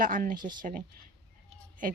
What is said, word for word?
unnecessary.